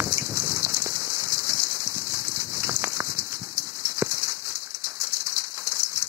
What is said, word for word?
(no speech)